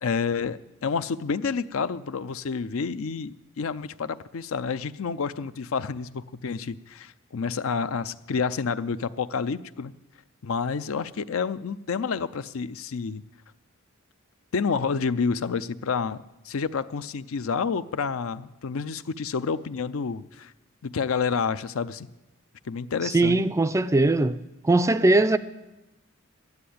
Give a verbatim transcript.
É, é um assunto bem delicado para você ver e, e realmente parar para pensar, né? A gente não gosta muito de falar disso porque a gente começa a, a criar cenário meio que apocalíptico, né? Mas eu acho que é um, um tema legal para se, se tendo uma roda de amigos, sabe assim, para seja para conscientizar ou para pelo menos discutir sobre a opinião do, do que a galera acha, sabe assim? Acho que é bem interessante. Sim, com certeza. Com certeza.